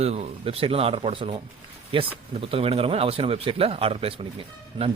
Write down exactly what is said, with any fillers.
வெப்சைட்ல ஆர்டர் போட சொல்லுவோம். எஸ், இந்த புத்தகம் வேணுங்கிறவங்க அவசியம் வெப்சைட்ல ஆர்டர் பிளேஸ் பண்ணிக்கங்க. நன்றி.